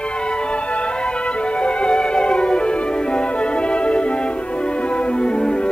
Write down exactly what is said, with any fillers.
(no speech)